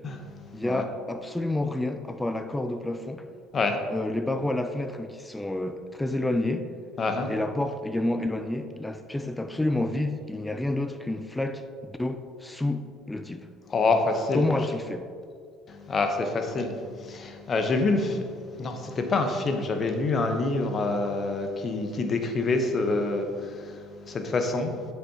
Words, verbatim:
Il y a absolument rien à part la corde au plafond, Ouais. heu, les barreaux à la fenêtre qui sont, heu, très éloignés Ah et la ah. porte également éloignée. La pièce est absolument vide, il n'y a rien d'autre qu'une flaque d'eau sous le type. Oh, facile. Comment a-t-il fait? Ah, c'est facile. Euh, j'ai vu le fi- Non, c'était pas un film. J'avais lu un livre euh, qui, qui décrivait ce- cette façon.